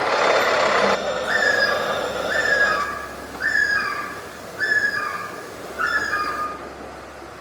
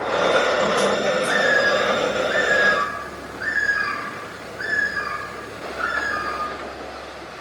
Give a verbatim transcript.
(no speech)